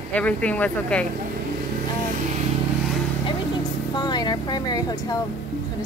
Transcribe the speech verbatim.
Everything was okay? Um, everything's fine. Our primary hotel